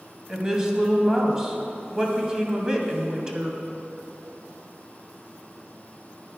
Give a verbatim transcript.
And this little mouse, what became of it in winter?